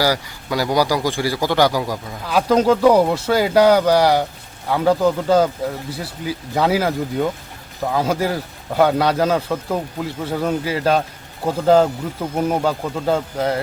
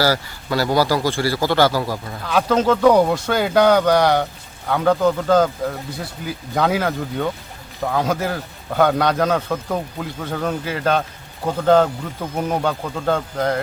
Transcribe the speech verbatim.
মানে বোমাতঙ্ক ছড়িয়েছে, কতটা আতঙ্ক আপনারা? আতঙ্ক তো অবশ্যই, এটা আমরা তো অতটা বিশেষ জানি না যদিও, তো আমাদের না জানা সত্ত্বেও পুলিশ প্রশাসনকে এটা কতটা গুরুত্বপূর্ণ বা কতটা